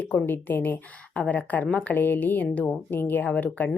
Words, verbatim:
ಕೊಂಡಿದ್ದೇನೆ. ಅವರ ಕರ್ಮ ಕಳೆಯಲಿ ಎಂದು ನಿಂಗೆ ಅವರು ಕಣ್ಣು